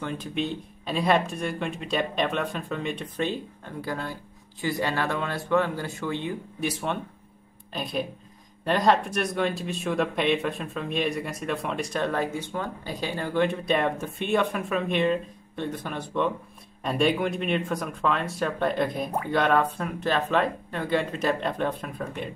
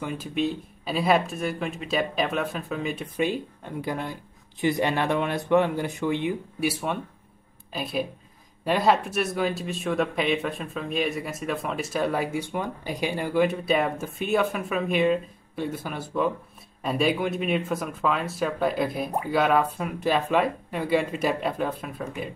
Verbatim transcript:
going to be, and it happens is going to be tap Apple App Store from Meta free. I'm gonna choose another one as well. I'm gonna show you this one. Okay, now we have to just going to be show the paid version from here. As you can see, the font style like this one. Okay, now we're going to be tap the free option from here. Click this one as well, and they're going to be needed for some times to apply. Okay, we got option to apply. Now we're going to tap apply option from here.